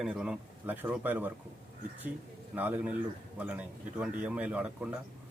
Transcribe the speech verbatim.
రుణం లక్ష రూపాయల వరకు ఇచ్చి నాలుగు నెలలు వాళ్ళని ఎటువంటి ఈఎంఐలు అడగకుండా